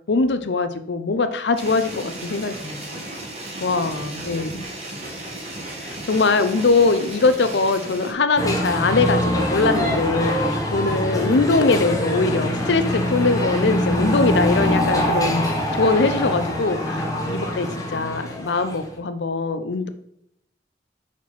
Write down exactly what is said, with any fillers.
몸도 좋아지고 뭔가 다 좋아질 것 같은 생각이 들었어요. 와 네. 정말 운동 이것저것 저는 하나도 잘 안 해 가지고 몰랐는데 오늘 운동에 대해서 오히려 스트레스를 푸는 거는 진짜 운동이다 이런 약간 그런 조언을 해 주셔 가지고 이번에 진짜 마음 먹고 한번 운동